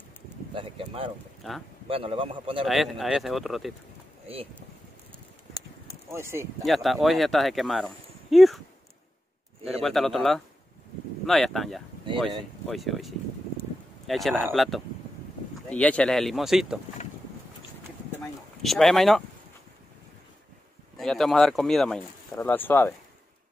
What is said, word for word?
Ya se quemaron. ¿Ah? Bueno, le vamos a poner a ese, a ese otro ratito. Ahí. Hoy sí. Ya está, hoy ya está, se quemaron. Uf. Dale vuelta al otro lado. No, ya están ya. Mire, hoy sí, hoy sí, hoy sí. Écheles ah, al plato. Y écheles el limoncito. Vaya, Maino. Ya te vamos a dar comida, Maino. Pero la suave.